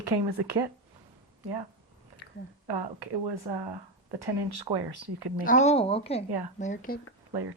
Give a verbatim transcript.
came as a kit. Yeah. Cool. Uh, it was uh, the ten inch squares. You could make. Oh, okay. Yeah. Layer cake. Layer